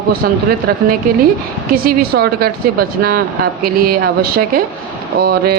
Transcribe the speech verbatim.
को संतुलित रखने के लिए किसी भी शॉर्टकट से बचना आपके लिए आवश्यक है। और